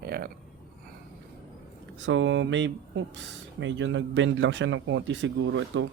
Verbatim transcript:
Ayan. So may oops, medyo nag-bend lang siya ng konti siguro ito.